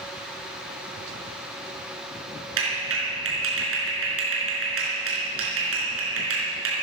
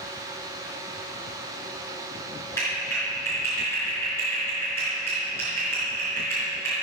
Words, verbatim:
(no speech)